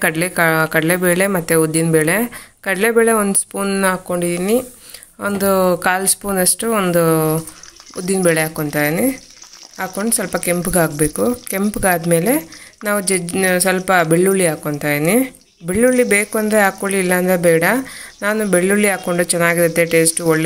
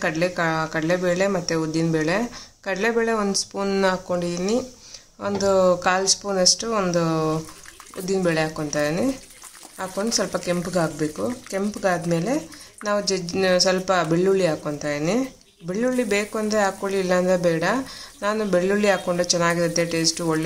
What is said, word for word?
ಕಡಲೆ ಕಡಲೆಬೇಳೆ ಮತ್ತು ಉದ್ದಿನಬೇಳೆ. ಕಡಲೆಬೇಳೆ ಒಂದು ಸ್ಪೂನ್ ಹಾಕ್ಕೊಂಡಿದ್ದೀನಿ, ಒಂದು ಕಾಲು ಸ್ಪೂನಷ್ಟು ಒಂದು ಉದ್ದಿನಬೇಳೆ ಹಾಕ್ಕೊತಾ ಇದ್ದೀನಿ. ಹಾಕ್ಕೊಂಡು ಸ್ವಲ್ಪ ಕೆಂಪಗಾಗಬೇಕು. ಕೆಂಪಗಾದ್ಮೇಲೆ ನಾವು ಜಜ್ ಸ್ವಲ್ಪ ಬೆಳ್ಳುಳ್ಳಿ ಹಾಕ್ಕೊತಾ ಇದ್ದೀನಿ. ಬೆಳ್ಳುಳ್ಳಿ ಬೇಕು ಅಂದರೆ ಹಾಕ್ಕೊಳ್ಳಿ, ಇಲ್ಲಾಂದರೆ ಬೇಡ. ನಾನು ಬೆಳ್ಳುಳ್ಳಿ ಹಾಕ್ಕೊಂಡ್ರೆ ಚೆನ್ನಾಗಿರುತ್ತೆ, ಟೇಸ್ಟು ಒಳ್ಳೆ